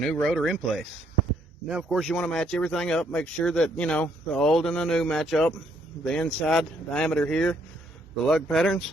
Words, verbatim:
New rotor in place. Now, of course, you want to match everything up. Make sure that, you know, the old and the new match up. The inside diameter here, the lug patterns.